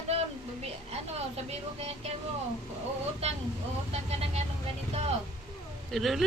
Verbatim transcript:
Doon, ano, sabi mo kaya kaya mo, uutang, uutang ka ng anong ganito.